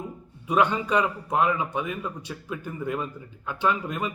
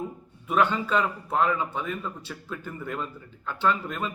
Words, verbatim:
దురహంకారపు పాలన పదేళ్లకు చెక్ పెట్టింది రేవంత్ రెడ్డి. అట్లాంటి రేవంత్